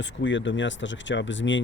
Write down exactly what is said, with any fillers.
Wnioskuje do miasta, że chciałaby zmienić